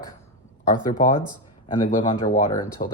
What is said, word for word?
arthropods, and they live underwater until